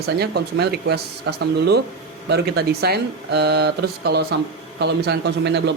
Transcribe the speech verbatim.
Biasanya konsumen request custom dulu, baru kita desain. Uh, terus kalau kalau misalkan konsumennya belum